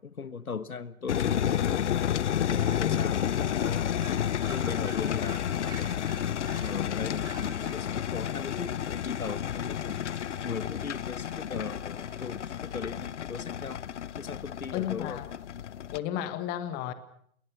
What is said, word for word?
cũng không có tàu sang. Tôi đi tàu người cũng đi cái scooter, tôi scooter đấy tôi sẽ theo đi sang công ty. Ơ nhưng mà Ủa nhưng mà ông đang nói